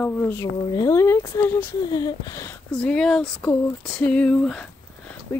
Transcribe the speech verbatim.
I was really excited for that because we gotta go to we